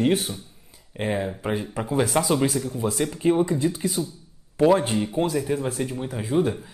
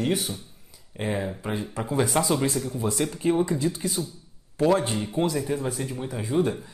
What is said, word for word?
isso, é, para conversar sobre isso aqui com você, porque eu acredito que isso pode e com certeza vai ser de muita ajuda.